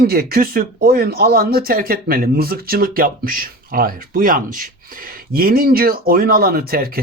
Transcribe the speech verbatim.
Bence küsüp oyun alanını terk etmeli. Mızıkçılık yapmış. Hayır, bu yanlış. Yenince oyun alanı terk et.